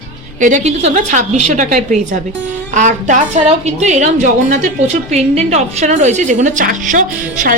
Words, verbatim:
এটা কিন্তু তোমরা ছাব্বিশশো টাকায় পেয়ে যাবে। আর তাছাড়াও কিন্তু এরকম জগন্নাথের প্রচুর পেন্ডেন্ট অপশানও রয়েছে, যেগুলো চারশো সাড়ে